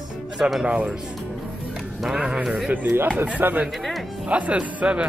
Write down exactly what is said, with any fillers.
Seven dollars. Nine hundred fifty. I said seven. I said seven.